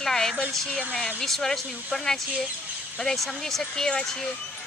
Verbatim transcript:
Able છીએ, અમે વીસ વર્ષની ઉપરના છીએ, બધા સમજી શકીએ એવા છીએ।